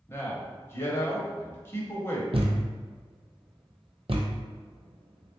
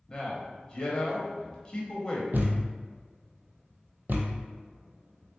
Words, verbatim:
Now, get out and keep awake.